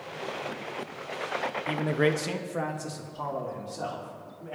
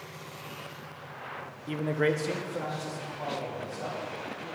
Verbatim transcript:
Even the great Saint Francis of Paula himself